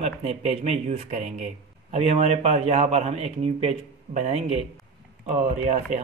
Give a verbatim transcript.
अपने पेज में यूज़ करेंगे। अभी हमारे पास यहाँ पर हम एक न्यू पेज बनाएंगे और यहाँ से